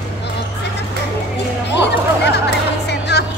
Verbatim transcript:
Setup ko. Hindi na problema para kung setup.